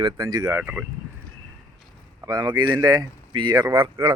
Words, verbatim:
ഇരുപത്തഞ്ച് ഗാഡർ. അപ്പോൾ നമുക്ക് ഇതിൻ്റെ പിയർ വർക്കുകൾ